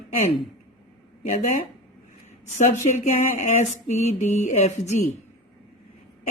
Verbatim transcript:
N, याद है। सब शेल क्या है, S P D F G.